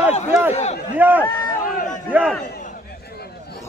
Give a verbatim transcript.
Ziyad! Ziyad! Ziyad!